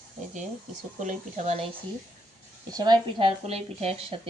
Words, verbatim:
এই যে কিছু কলাই পিঠা বানাইছি, সেমাই পিঠা আর কলাই পিঠা একসাথে